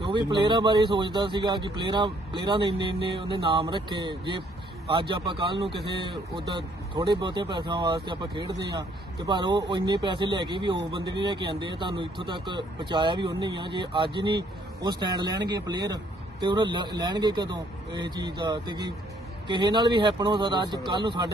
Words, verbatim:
ਉਹ ਵੀ ਪਲੇਅਰਾਂ ਬਾਰੇ ਸੋਚਦਾ ਸੀਗਾ ਕਿ ਪਲੇਅਰਾਂ ਪਲੇਅਰਾਂ ਨੇ ਇੰਨੇ ਇੰਨੇ ਉਹਨੇ ਨਾਮ ਰੱਖੇ। ਜੇ ਅੱਜ ਆਪਾਂ ਕੱਲ ਨੂੰ ਕਿਸੇ ਉਹਦਾ ਥੋੜੇ ਬਹੁਤੇ ਪੈਸਿਆਂ ਵਾਸਤੇ ਆਪਾਂ ਖੇਡਦੇ ਹਾਂ ਤੇ ਪਰ ਉਹ ਇੰਨੇ ਪੈਸੇ ਲੈ ਕੇ ਵੀ ਉਹ ਬੰਦੇ ਨਹੀਂ ਲੈ ਕੇ ਆਉਂਦੇ। ਤੁਹਾਨੂੰ ਇੱਥੋਂ ਤੱਕ ਪਹੁੰਚਾਇਆ ਵੀ ਉਹਨੇ ਹੀ ਆ। ਜੇ ਅੱਜ ਨਹੀਂ ਉਹ ਸਟੈਂਡ ਲੈਣਗੇ ਪਲੇਅਰ ਤੇ ਉਹ ਲੈਣਗੇ ਕਦੋਂ ਇਹ ਚੀਜ਼ ਦਾ? ਤੇ ਕਿ ਕਿਸੇ ਨਾਲ ਵੀ ਹੈਪਨ ਹੋ ਸਕਦਾ। ਅੱਜ ਕੱਲ ਨੂੰ ਸਾਡੇ